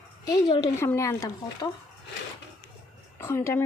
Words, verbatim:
এই জলটা আমি আনতাম কত এখন আমি